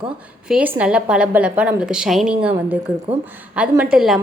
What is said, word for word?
இருக்கும். ஃபேஸ் நல்லா பளபளப்பாக நம்மளுக்கு ஷைனிங்காக வந்து இருக்கும். அது மட்டும் இல்லாமல்